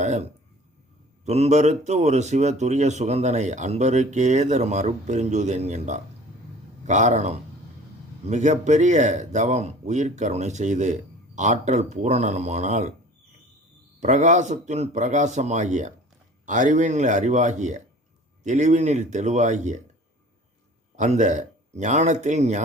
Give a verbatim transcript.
துன்பறுத்து ஒரு சிவ துரிய சுகந்தனை அன்பருக்கே தரும் அருட்பெருஞ்சோதி என்கின்றார். காரணம், மிகப்பெரிய தவம் உயிர்கருணை செய்து ஆற்றல் பூரணமானால் பிரகாசத்தின் பிரகாசமாகிய, அறிவினில் அறிவாகிய, தெளிவினில் தெளிவாகிய, அந்த ஞானத்தில் ஞான